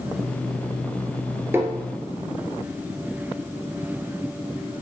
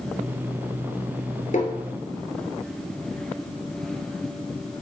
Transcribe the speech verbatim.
(no speech)